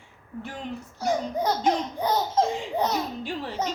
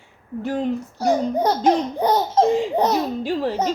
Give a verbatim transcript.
Doom, doom, doom, doom, doom, doom.